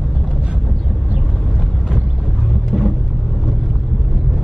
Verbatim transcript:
(no speech)